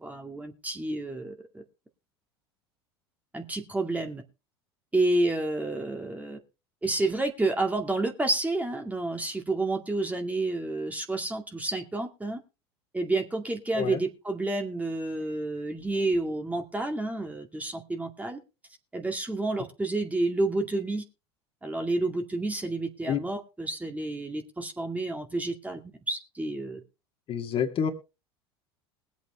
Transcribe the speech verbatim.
quoi ou un petit, heu un petit problème et heu et c'est vrai qu'avant dans le passé, hein, dans si vous remontez aux années, heu, soixante ou cinquante, hein et bien quand quelqu'un avait Ouais. des problèmes, heu, liés au mental, hein, heu, de santé mentale et bah, souvent on leur faisait des lobotomies. Alors les lobotomies, ça les mettait à Oui. mort, heu, ça les les transformait en végétal même, c'était, heu Exactement.